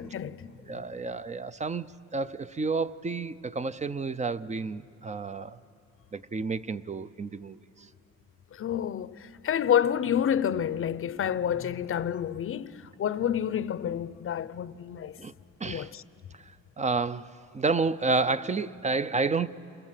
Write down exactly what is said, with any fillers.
Correct. Yeah, yeah, yeah. Some a f- a few of the uh, commercial movies have been uh, like remake into Hindi movies. Oh, I mean, what would you recommend? Like, if I watch any Tamil movie, what would you recommend that would be nice to watch? Um, there are mov- uh, actually I I don't